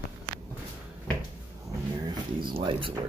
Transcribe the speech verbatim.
I wonder if these lights work.